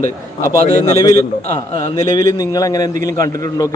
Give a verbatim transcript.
അപ്പോൾ അത് നിലവിൽ ആ നിലവിൽ നിങ്ങൾ അങ്ങനെ എന്തെങ്കിലും കണ്ടിട്ടുണ്ടോ?